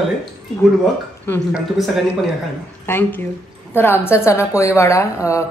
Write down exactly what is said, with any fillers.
Good work आणि तुम्ही सगळ्यांनी पण या खायला. थँक्यू. तर आमचा चना पोळीवाडा